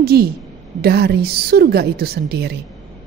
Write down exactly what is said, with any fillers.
tinggi dari surga itu sendiri.